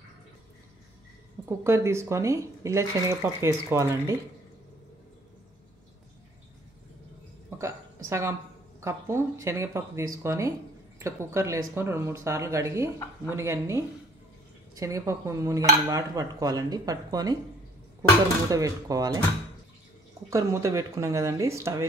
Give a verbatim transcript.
Cooker తీసుకొని ఇలా శనగపప్పు వేసుకోవాలండి. ఒక సగం కప్పు శనగపప్పు తీసుకొని ఇట్లా కుక్కర్లో వేసుకొని రెండు మూడు సార్లు కడిగి మునిగన్ని శనగపప్పు మునిగన్ని వాటర్ పట్టుకోవాలండి. పట్టుకొని కుక్కర్ మూత పెట్టుకోవాలి. కుక్కర్ మూత పెట్టుకున్నాం కదండి, స్టవ్